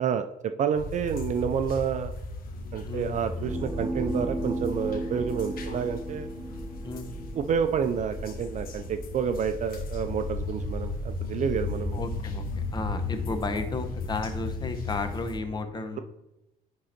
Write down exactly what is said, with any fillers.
ఆ! చెప్పాలంటే నిన్న మొన్న అంటే హ్మ్. ఆ చూసిన కంటెంట్ ద్వారా కొంచెం ఉపయోగమే ఉంది. ఎలాగంటే హ్మ్. ఉపయోగపడింది ఆ కంటెంట్ నాకంటే ఎక్కువగా బయట ఆహ్, మోటార్స్ గురించి మనం అంత తెలీదు గదా! మనం ఓకే. ఓకే. ఆ! ఇప్పుడు బయట ఒక కార్ జూస్తే ఈ కార్‌లో ఈ మోటార్